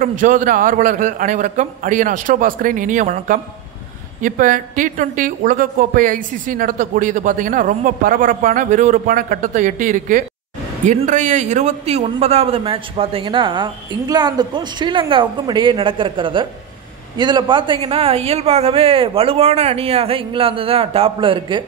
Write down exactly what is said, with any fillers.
மற்றும் ஜோதிட ஆர்வலர்கள் அனைவருக்கும் அடியன் அஸ்ட்ரோபாஸ்கரின் இனிய வணக்கம். இப்போ டி டுவெண்ட்டி உலகக்கோப்பை ஐசிசி நடத்தக்கூடியது பார்த்திங்கன்னா ரொம்ப பரபரப்பான விறுவிறுப்பான கட்டத்தை எட்டி இருக்குது. இன்றைய இருபத்தி ஒன்பதாவது மேட்ச் பார்த்திங்கன்னா இங்கிலாந்துக்கும் ஸ்ரீலங்காவுக்கும் இடையே நடக்க இருக்கிறது. இதில் பார்த்திங்கன்னா இயல்பாகவே வலுவான அணியாக இங்கிலாந்து தான் டாப்பில் இருக்குது.